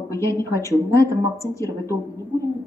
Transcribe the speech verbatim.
Я не хочу. На этом акцентировать долго не будем.